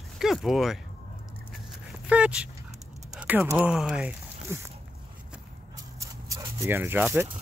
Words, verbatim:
Good boy. Fetch. Good boy. You gonna drop it?